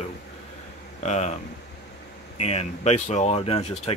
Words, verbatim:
Um, and basically all I've done is just take